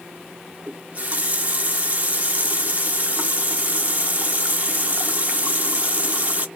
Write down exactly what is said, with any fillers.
(no speech)